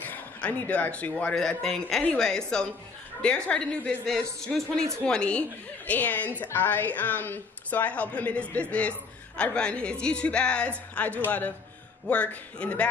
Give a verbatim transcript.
I need to actually water that thing. Anyway, so Darren started a new business June twenty twenty, and I um so I help him in his business. I run his YouTube ads. I do a lot of work in the back.